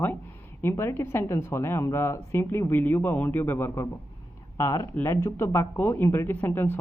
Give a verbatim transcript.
হয় imperative sentence হলে আমরা সিম্পলি উইল ইউ বা ওন্ট ইউ ব্যবহার করব আর লেট যুক্ত বাক্য ইম্পারেটিভ সেন্টেন্স